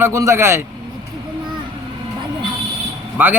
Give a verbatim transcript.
কোন জায়গায়?